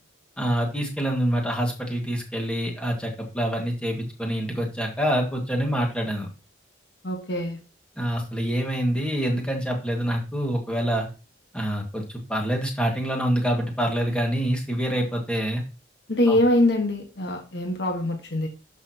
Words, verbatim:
ఆ! తీసుకెళ్ళాననమాట. హాస్పిటల్‌కి తీసుకెళ్ళి, ఆ చెకప్‌లు అవన్నీ చేపించుకొని ఇంటికొచ్చాక కూర్చొని మాట్లాడాను. ఓకే. ఆ! అసలు ఏమైంది? ఎందుకని చెప్పలేదు నాకు? ఒకవేళ ఆహ్, కొంచెం పర్లేదు స్టార్టింగ్‌లోనే ఉంది కాబట్టి పర్లేదు కానీ సివియర్ అయిపోతే అంటే అవ్ ఏమైందండి? ఆహ్, ఏం ప్రాబ్లమొచ్చింది?